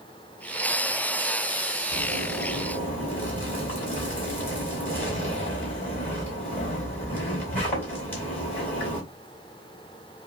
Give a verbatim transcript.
(no speech)